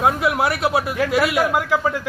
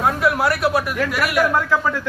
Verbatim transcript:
கண்கள் மறைக்கப்பட்டது தெரியல மறைக்கப்பட்டது